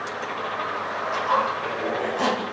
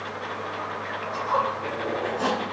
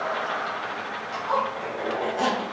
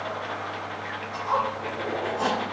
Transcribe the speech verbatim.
(no speech)